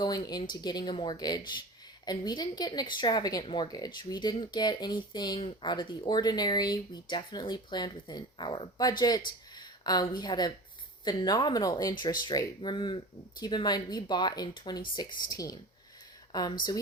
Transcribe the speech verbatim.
going into getting a mortgage. And we didn't get an extravagant mortgage. We didn't get anything out of the ordinary. We definitely planned within our budget. Uh, we had a phenomenal interest rate. Rem- keep in mind, we bought in twenty sixteen. Um, so we